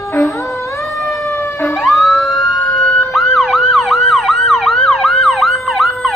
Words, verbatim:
(no speech)